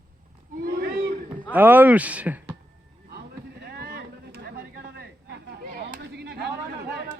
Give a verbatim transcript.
Oh shit.